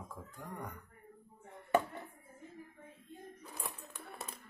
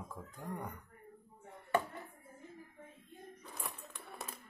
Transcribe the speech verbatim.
Кота.